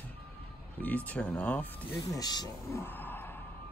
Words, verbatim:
Please turn off the ignition.